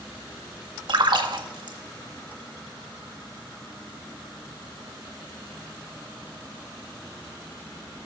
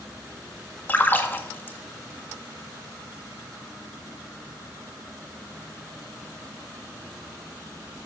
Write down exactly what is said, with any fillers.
(no speech)